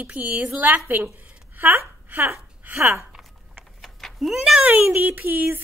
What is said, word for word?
P's laughing. Ha, ha, ha. ninety P's